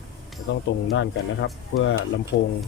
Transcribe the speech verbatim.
จะต้องตรงด้านกันนะครับเพื่อลำโพง